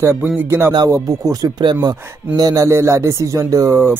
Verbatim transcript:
te buñ ginnaaw bu Cour suprême nee na la décision de